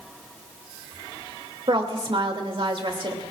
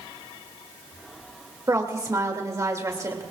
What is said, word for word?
Feralti smiled and his eyes rested